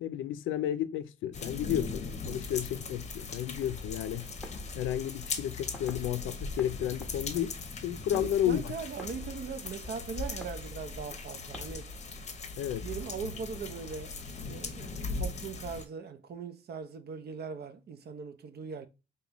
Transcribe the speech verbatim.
Ne bileyim bir sinemaya gitmek istiyorsan gidiyorsun. Alışverişe gitmek istiyorsan gidiyorsun. Yani herhangi bir kişiyle çok böyle muhataplık gerektiren bir konu değil. Çünkü kurallara uymak. Amerika'da biraz mesafeler herhalde biraz daha fazla. Hani evet. Diyelim Avrupa'da da böyle toplum tarzı, yani komünist tarzı bölgeler var. İnsanların oturduğu yer